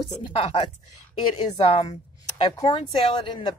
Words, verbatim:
It's not. It is, um, I have corn salad in the